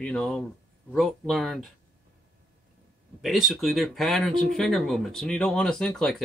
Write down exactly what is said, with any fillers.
you know, wrote, learned basically their patterns and finger movements, and you don't want to think like that.